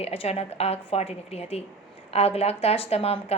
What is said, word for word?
અચાનક આગ ફાટી નીકળી હતી. આગ લાગતા જ તમામ